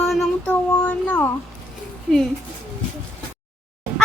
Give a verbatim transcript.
Anong tawa na? Hmm.